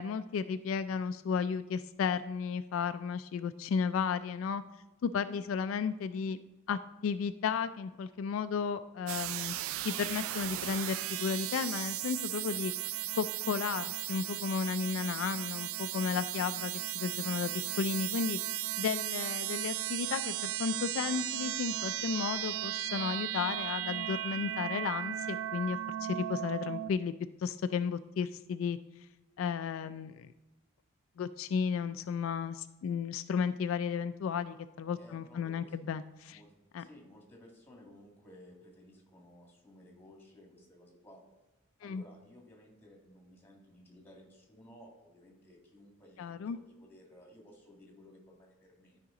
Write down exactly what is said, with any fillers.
Molti ripiegano su aiuti esterni, farmaci, goccine varie, no, tu parli solamente di attività che in qualche modo, ehm, ti permettono di prenderti cura di te, ma nel senso proprio di coccolarti, un po' come una ninna nanna, un po' come la fiaba che ci facevano da piccolini, quindi delle delle attività che per quanto semplici in qualche modo possano aiutare ad addormentare l'ansia e quindi a farci riposare tranquilli, piuttosto che imbottirsi di ehm, goccine o insomma s mhmm, strumenti vari ed eventuali che talvolta Eh, non un po' fanno neanche così. bene. Mol Eh. sì, molte persone comunque preferiscono assumere gocce, queste cose qua. Mh, Allora, io ovviamente non mi sento di giudicare nessuno, ovviamente chiunque è chiaro. libero di poter io posso dire quello che va bene per me.